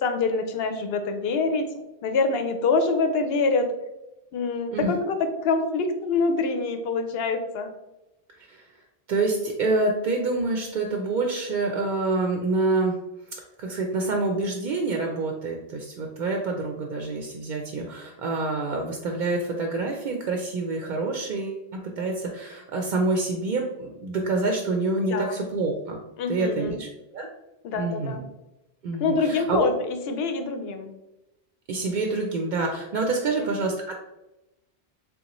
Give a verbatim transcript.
самом деле начинаешь в это верить. Наверное, они тоже в это верят. М, Такой Мгм. какой-то конфликт внутренний получается. То есть, э, ты думаешь, что это больше, э, на, как сказать, на самоубеждение работает? То есть вот твоя подруга, даже если взять ее, а, выставляет фотографии красивые, хорошие, она пытается, а, самой себе, м, доказать, что у нее не так Да. все плохо. Ты Мгм, это имеешь в мгм. виду, да? Да-да-да. Мгм. Ну, Мгм. другим А вот можно, и себе, и другим. и себе, и другим, да. Но вот, а скажи, Мгм. пожалуйста, а